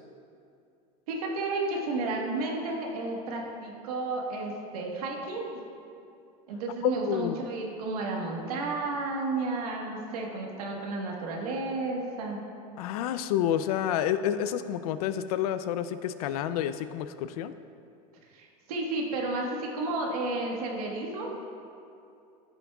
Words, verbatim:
Fíjate que generalmente eh, practico este hiking, ¿A entonces me gusta poco? mucho ir como a la montaña, no sé, conectarme con la naturaleza. Ah, su, o sea, e- e- esas como que montañas estarlas ahora sí que escalando y así como excursión. Sí, sí, pero más así como eh, senderismo.